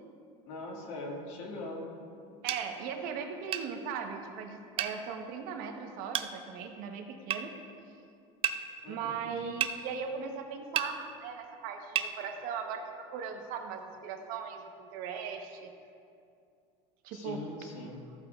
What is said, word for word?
Nossa, chegou. É, e aqui é bem pequenininho, sabe? Tipo, é, são trinta metros só de apartamento, né? Bem pequeno. Mas, e aí eu comecei a pensar, né, nessa parte de decoração. Agora tô procurando, sabe, umas inspirações no Pinterest. Tipo, sim, sim.